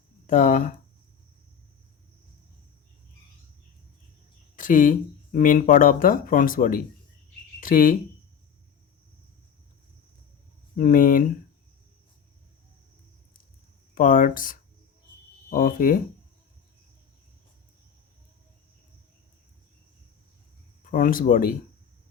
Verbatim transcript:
the three main part of the front's body. Three main parts of a front's body.